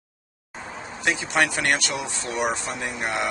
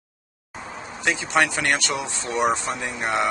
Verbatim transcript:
Thank you, Pine Financial, for funding uh,